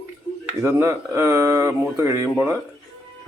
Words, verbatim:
ഇതൊന്ന് മൂത്ത് കഴിയുമ്പോൾ